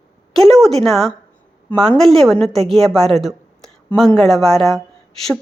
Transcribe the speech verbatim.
ಕೆಲವು ದಿನ ಮಾಂಗಲ್ಯವನ್ನು ತೆಗೆಯಬಾರದು. ಮಂಗಳವಾರ, ಶುಕ್ರವಾರ